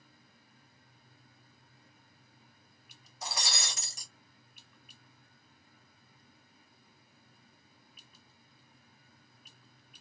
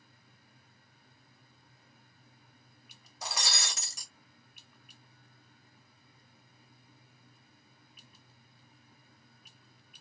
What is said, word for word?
(no speech)